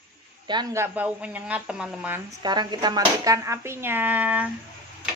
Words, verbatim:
dan nggak bau menyengat teman-teman. Sekarang kita matikan apinya.